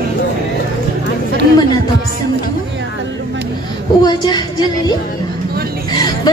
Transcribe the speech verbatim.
menatap semua wajah jeli